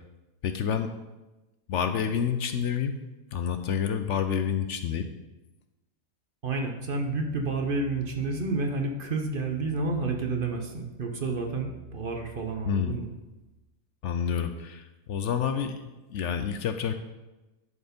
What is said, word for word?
Peki ben Barbie evinin içinde miyim? Anlattığına göre Barbie evinin içindeyim. Aynen. Sen büyük bir Barbie evinin içindesin ve hani kız geldiği zaman hareket edemezsin. Yoksa zaten bağırır falan, anladın Hmm, mı? anlıyorum. O zaman abi yani ilk yapacak